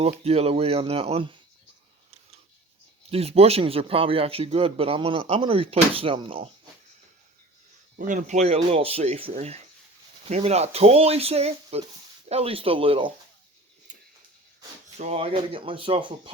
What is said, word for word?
look the other way on that one. These bushings are probably actually good, but I'm gonna I'm gonna replace them though. We're gonna play it a little safer. Maybe not totally safe, but at least a little. So I gotta get myself a